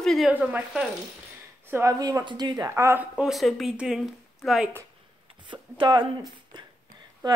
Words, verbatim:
videos on my phone, so I really want to do that. I'll also be doing like f done.